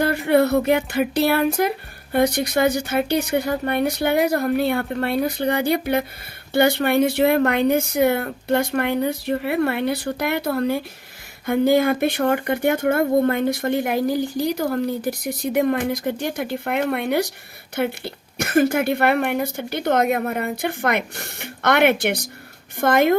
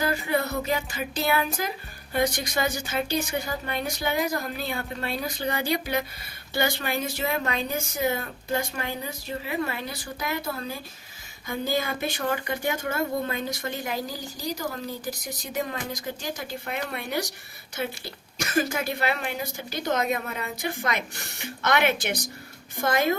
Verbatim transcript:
हो गया thirty answer, six five जो थर्टी, इसके साथ माइनस लगा है तो हमने यहाँ पे माइनस लगा दिया। प्लस प्लस माइनस जो है माइनस प्लस माइनस जो है माइनस होता है, तो हमने हमने यहाँ पे शॉर्ट कर दिया थोड़ा, वो माइनस वाली लाइनें लिख ली, तो हमने इधर से सीधे माइनस कर दिया। Thirty five minus thirty thirty five minus thirty, तो आ गया हमारा answer five. R H S five